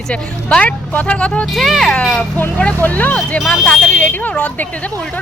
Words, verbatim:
but কথার কথা হচ্ছে ফোন করে বললো যে ম্যাম তাড়াতাড়ি রেডি হও, রথ দেখতে যাবো, উল্টো